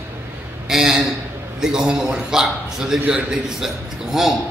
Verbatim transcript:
and they go home at one o'clock. So they just, they just left to go home.